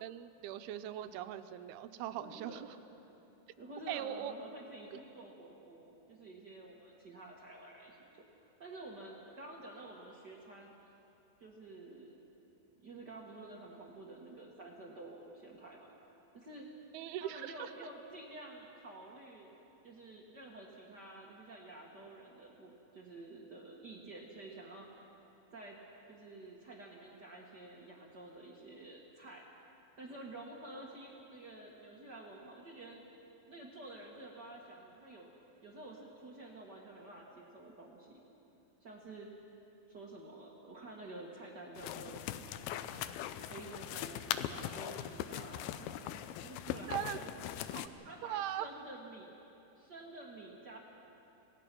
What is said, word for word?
跟留学生或交换生聊，超好笑。哎、欸，我我们会自己做火锅，就是一些我们其他的台湾人一起做。但是我们刚刚讲到我们学餐，就是就是刚刚不是那个很恐怖的那个三色豆咸派嘛，就是他们又又尽量考虑就是任何其他就是像亚洲人的不就是的意见，所以想要在就是菜单里面加一些亚洲的一些菜。但是融合新这个纽西兰文化，我就觉得那个做的人真的不知道在想什么。他有有时候我是出现那种完全没办法接受的东西，像是说什么，我看那个菜单叫黑珍珠，他把生的米生的米加